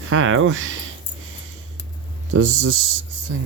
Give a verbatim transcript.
How does this thing